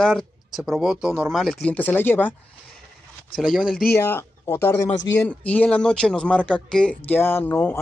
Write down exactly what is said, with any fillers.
se probó todo normal, el cliente se la lleva, se la lleva en el día o tarde más bien, y en la noche nos marca que ya no